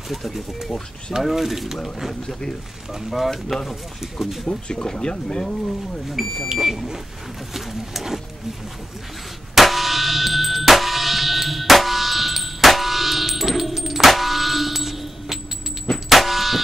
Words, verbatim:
Peut-être à des reproches, tu sais. Ah ouais, ouais, ouais, ouais, vous avez... Non, non, c'est comme il faut, c'est cordial, mais... Oh, ouais, non, mais carrément.